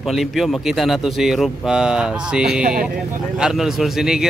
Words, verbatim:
Palimpyo, makita na to si Rob, uh, si Arnold Schwarzenegger.